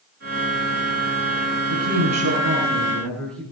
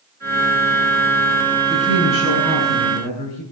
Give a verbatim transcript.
The king shall have him wherever he